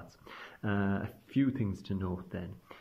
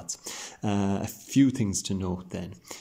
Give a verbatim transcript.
Uh, a few things to note then.